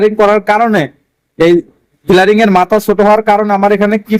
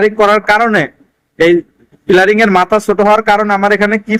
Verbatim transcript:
করার কারণে এই পিলারিং এর মাথা ছোট হওয়ার কারণে আমার এখানে কি